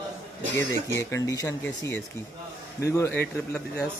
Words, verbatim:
ये देखिए कंडीशन कैसी है इसकी, बिल्कुल ए ट्रिपल प्लस